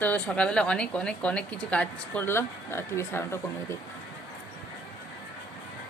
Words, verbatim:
তো সকালবেলা অনেক অনেক অনেক কিছু কাজ করলাম। টিভি সাউন্ডটা কমিয়ে দিই।